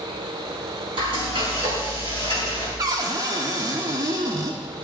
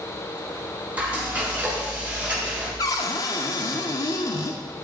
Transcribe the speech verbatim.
(no speech)